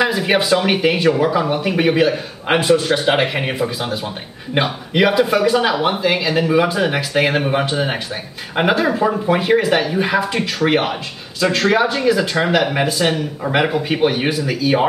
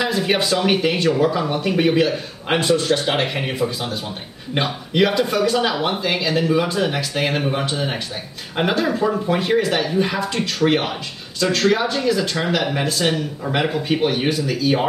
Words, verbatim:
Sometimes if you have so many things, you'll work on one thing, but you'll be like, I'm so stressed out, I can't even focus on this one thing. No, you have to focus on that one thing and then move on to the next thing and then move on to the next thing. Another important point here is that you have to triage. So triaging is a term that medicine or medical people use in the E R.